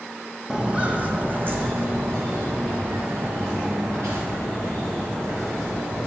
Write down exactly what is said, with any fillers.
(no speech)